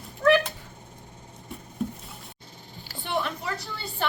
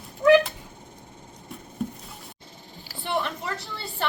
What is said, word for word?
So unfortunately,